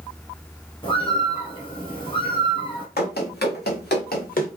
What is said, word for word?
(no speech)